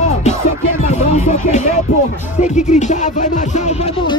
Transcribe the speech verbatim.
Só quer mamão, só quer meu, porra. Tem que gritar, vai matar ou vai morrer.